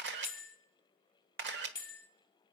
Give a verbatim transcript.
(no speech)